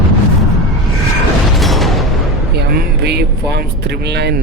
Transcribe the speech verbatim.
M V Farms triple nine